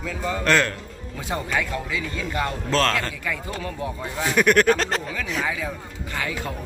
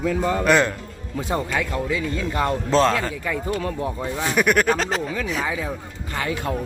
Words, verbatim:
เงินบ่เออมือเช้าขายเข่าได้นี่ยินข่าวบ่ใกล้ๆโทรมาบอกไว้ว่าทำลูกเงินหลายแล้วขายเข่า